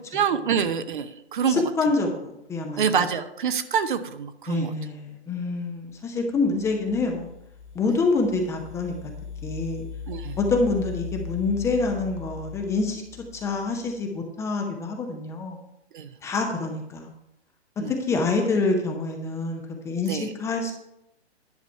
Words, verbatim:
그냥 예예예. 그런 것 같아요. 습관적으로 예 그야말로. 맞아요. 그냥 습관적으로 막 그런 것 같아요. 네. 음 사실 큰 문제이긴 해요. 모든 분들이 다 그러니까 특히. 네. 어떤 분들은 이게 문제라는 거를 인식조차 하시지 못하기도 하거든요. 네. 다 그러니까. 아 네. 특히 아이들 경우에는 그렇게 네. 인식할 수